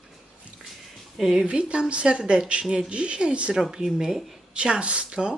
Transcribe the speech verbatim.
Witam serdecznie. Dzisiaj zrobimy ciasto